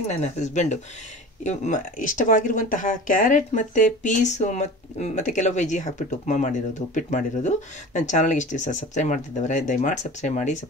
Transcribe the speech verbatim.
ನನ್ನ husband ಇಷ್ಟವಾಗಿರುವಂತಹ carrot ಮತ್ತು piece ಮತ್ತು ಮತ್ತು ಕೆಲವು ವೆಜಿ ಹಾಕ್ಬಿಟ್ಟು ಉಪ್ಮಾ ಮಾಡಿರೋದು, ಉಪ್ಪಿಟ್ಟು ಮಾಡಿರೋದು. ನನ್ನ ಚಾನಲ್ಗೆ ಇಷ್ಟು ದಿವಸ ಸಬ್ಸ್ಕ್ರೈಬ್ ಮಾಡ್ತಿದ್ದವರೆ ದಯಮಾಡಿ ಸಬ್ಸ್ಕ್ರೈಬ್ ಮಾಡಿ.